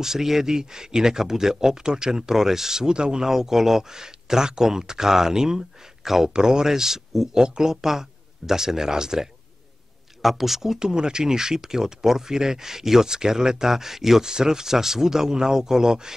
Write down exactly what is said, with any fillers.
usrijedi i neka bude optočen prorez svuda unaokolo trakom tkanim kao prorez u oklopa da se ne razdre. A po skutu mu načini šipke od porfire i od skerleta i od crvca svuda unaokolo